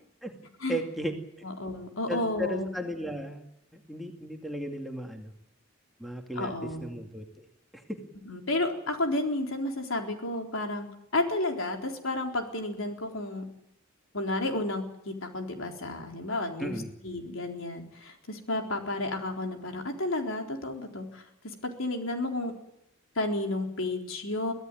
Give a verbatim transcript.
Peke. Oo, Tas pero sa oo. kanila, hindi hindi talaga nila maano, makilatis ng Oo. mabuti. Mm, pero ako din minsan masasabi ko parang, "Ah, talaga?" Tas parang 'pag tinignan ko kung kunwari unang kita ko 'di ba sa halimbawa Mm. newsfeed ganyan, tas mapapa-react ako na parang, "Ah, talaga totoo ba 'to?" Tas 'pag tinignan mo kung kaninong page yu